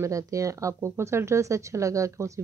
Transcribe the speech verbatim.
में रहते हैं। आपको कौन सा ड्रेस अच्छा लगा, कौन सी